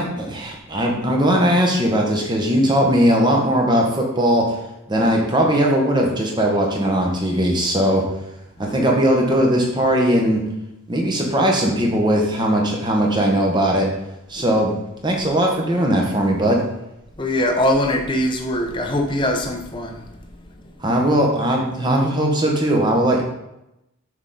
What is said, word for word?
I'm, I'm glad I asked you about this because you taught me a lot more about football than I probably ever would have just by watching it on T V. So I think I'll be able to go to this party and maybe surprise some people with how much how much I know about it. So thanks a lot for doing that for me, bud. Well, yeah, all in a day's work. I hope you have some fun. I will. I, I hope so too. I will let